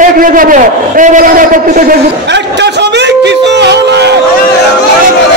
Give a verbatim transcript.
এগিয়ে যাবো। এবার আমরা বক্তৃতা একটা শ্রমিক কিছু হলে